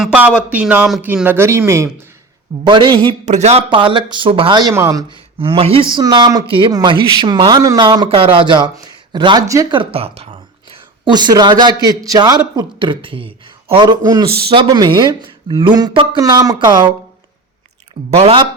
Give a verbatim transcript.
चंपावती नाम की नगरी में बड़े ही प्रजापालक शोभायमान महिष नाम के महिषमान नाम का राजा राज्य करता था। उस राजा के चार पुत्र थे और उन सब में लुम्पक नाम का बड़ा